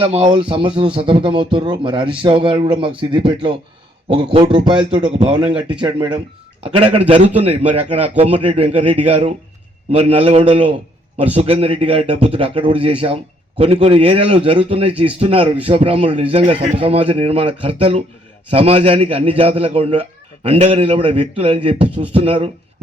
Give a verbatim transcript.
మా వాళ్ళు సమస్యలు సతమతం అవుతున్నారు. మరి హరీష్ రావు గారు కూడా మాకు సిద్దిపేటలో ఒక కోటి రూపాయలతో ఒక భవనం కట్టించాడు మేడం. అక్కడక్కడ జరుగుతున్నాయి. మరి అక్కడ కోమటిరెడ్డి వెంకటరెడ్డి గారు, మరి నల్లగొండలో మరి సుగంధరెడ్డి గారి డబ్బుతో అక్కడ కూడా చేశాం. కొన్ని కొన్ని ఏరియాలో జరుగుతున్నాయి, ఇస్తున్నారు. విశ్వబ్రాహ్మణులు నిజంగా సమ సమాజ నిర్మాణ కర్తలు, సమాజానికి అన్ని జాతులకు అండగా నిలబడే వ్యక్తులు అని చెప్పి చూస్తున్నారు.